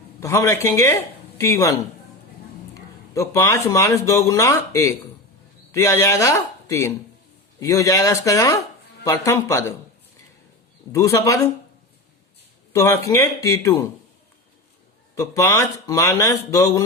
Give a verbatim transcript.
तो हम रखेंगे टी वन, तो पांच माइनस दो गुना एक, तो ये आ जाएगा तीन। ये हो जाएगा इसका यहाँ प्रथम पद। दूसरा पद तो रखेंगे टी टू, तो पांच माइनस दो गुना